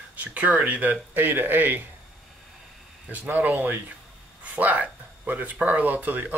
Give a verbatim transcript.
security that A to A is not only flat, but it's parallel to the